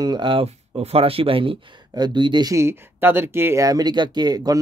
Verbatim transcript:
ফরাসি বাহিনী দুই দেশই তাদেরকে আমেরিকাকে